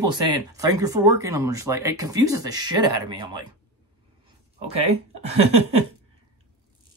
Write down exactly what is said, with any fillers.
people saying, thank you for working. I'm just like, it confuses the shit out of me. I'm like, okay.